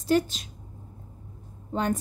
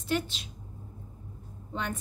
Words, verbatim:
stitch, one